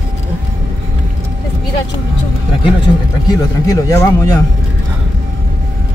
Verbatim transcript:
Respira, chungue, chungue. Tranquilo, chungue, tranquilo, tranquilo, ya vamos ya.